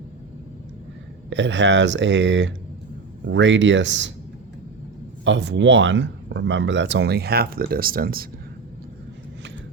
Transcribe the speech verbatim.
It has a radius of one. Remember, that's only half the distance.